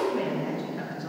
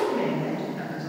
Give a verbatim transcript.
Bene,